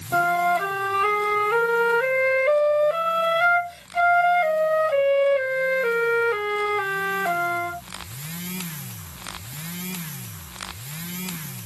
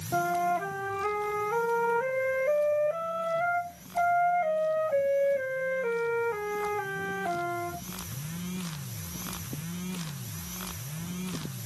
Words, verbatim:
(no speech)